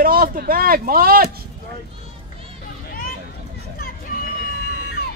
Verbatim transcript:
Get off the bag, Mach!